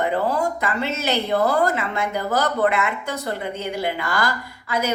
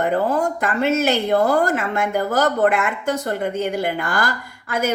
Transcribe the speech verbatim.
வரும். தமிழ்லையும் நம்ம அந்த வேர்போட அர்த்தம் சொல்கிறது எதுலன்னா அது